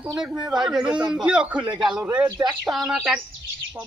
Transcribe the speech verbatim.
অনেক মেয়ে ভাই লুঙ্গিও খুলে গেল রে, দেখটা আনা